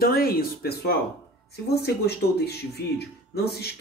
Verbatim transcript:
Então é isso, pessoal. Se você gostou deste vídeo, não se esqueça